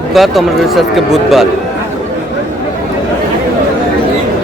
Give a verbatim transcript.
তোমরা রয়েছে আজকে বুধবার।